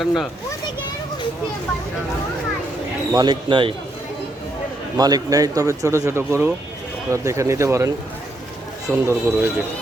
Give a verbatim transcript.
না মালিক নাই মালিক নাই তবে ছোট ছোট গরু আপনারা দেখে নিতে পারেন সুন্দর গরু এই যে